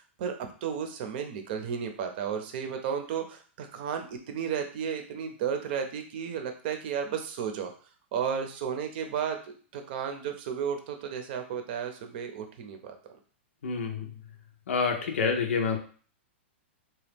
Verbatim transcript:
पर अब तो वो समय निकल ही नहीं पाता और सही बताऊँ तो थकान इतनी रहती है, इतनी दर्द रहती है कि लगता है कि यार बस सो जाओ और सोने के बाद थकान जब सुबह उठता हूँ तो जैसे आपको बताया सुबह उठ ही नहीं पाता हूँ। हुँ, अ, ठीक है देखिए मैं